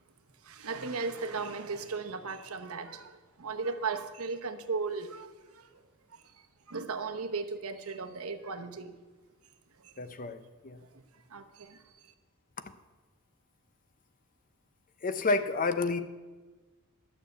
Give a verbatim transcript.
Nothing else the government is doing apart from that. Only the personal control is the only way to get rid of the air quality. That's right. Yeah. Okay. It's like I believe